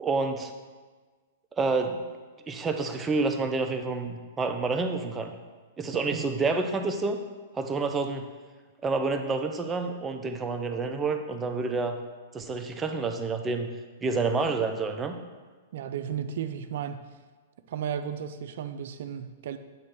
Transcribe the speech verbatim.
Und, äh, ich habe das Gefühl, dass man den auf jeden Fall mal mal dahin rufen kann. Ist jetzt auch nicht so der bekannteste, hat so hunderttausend ähm, Abonnenten auf Instagram und den kann man generell holen und dann würde der das da richtig krachen lassen, je nachdem, wie er seine Marge sein soll, ne? Ja, definitiv. Ich meine, da kann man ja grundsätzlich schon ein bisschen Geld